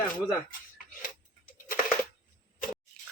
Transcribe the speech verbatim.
মজা